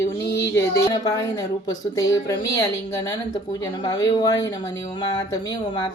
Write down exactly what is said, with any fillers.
देवनी पायन रूपस्तुते प्रमीय लिंगन अनंत पूजन भावे वाळीन मने मातमेव मात